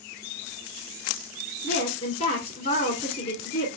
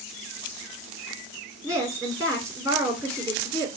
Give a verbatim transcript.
This, in fact, Varl proceeded to do.